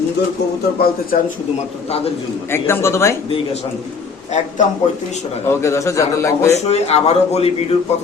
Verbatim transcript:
সুন্দর কবুতর পালতে চান শুধুমাত্র তাদের জন্য একদম কত ভাই? একদম পঁয়ত্রিশশো টাকা। ওকে দর্শক যাদের লাগবে অবশ্যই আবারও বলি ভিডিওর